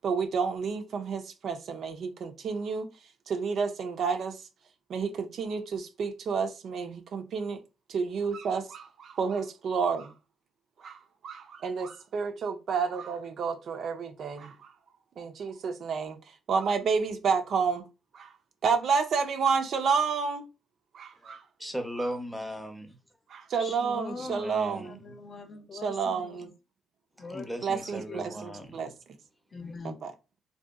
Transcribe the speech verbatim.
but we don't leave from his presence. May he continue to lead us and guide us. May he continue to speak to us. May he continue to use us for his glory in the spiritual battle that we go through every day. In Jesus' name. Well, my baby's back home. God bless everyone. Shalom. Shalom. Um, shalom. Shalom. Shalom. Shalom. Blessings, blessings, blessings. blessings. Bye-bye.